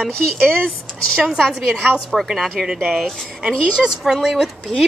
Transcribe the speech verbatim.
Um, he is shown signs of being housebroken out here today, and he's just friendly with people.